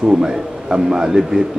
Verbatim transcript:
Sumai amma libeti